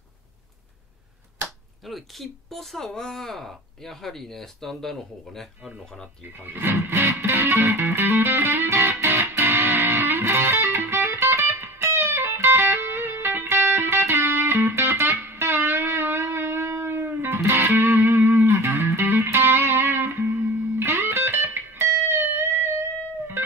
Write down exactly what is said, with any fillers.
なので木っぽさはやはりねスタンダーの方がねあるのかなっていう感じです。